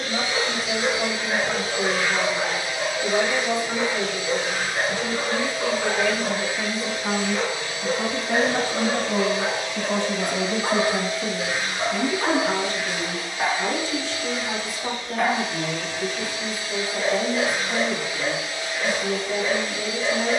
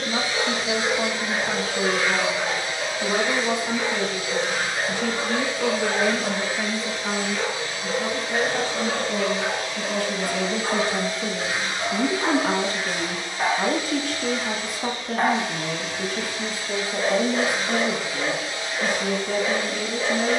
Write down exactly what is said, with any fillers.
not people from the country now. Whoever was unfavorable, I think used over the rate on her friend's account, I thought it very much on the whole, because he was able to come through. When you come out again, I will teach you how to stop the hand mode, which is used for animals therapy. It's like a